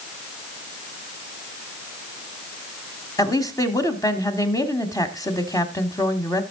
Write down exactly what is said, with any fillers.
At least they would have been had they made an attack, said the captain, throwing direct